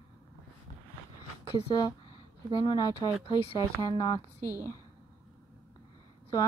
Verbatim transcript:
Because uh, then when I try to place it, I cannot see. So